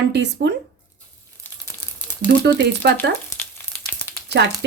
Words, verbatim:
teaspoon, দুটো তেজপাতা, চারটে